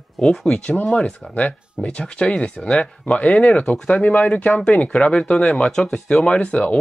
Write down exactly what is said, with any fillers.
往復いちまんマイルですからね。めちゃくちゃいいですよね。まあ エーエヌエー の特旅マイルキャンペーンに比べるとね、まあちょっと必要マイル数は多い